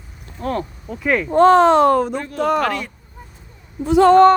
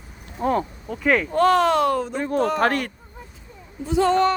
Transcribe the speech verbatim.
어, 오케이. 와, 그리고 높다. 다리 무서워.